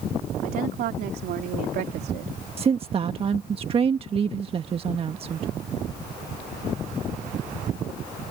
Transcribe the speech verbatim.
By ten o'clock next morning we had breakfasted. Since that, I am constrained to leave his letters unanswered.